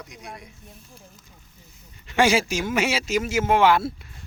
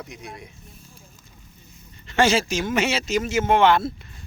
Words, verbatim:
ไม่ใช่ติ๋มไม่ใช่ติ๋มยิ้มหวาน